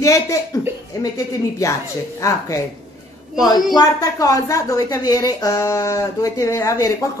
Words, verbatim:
e mettete mi piace. Ah, ok. Poi quarta cosa, dovete avere uh, dovete avere qualcosa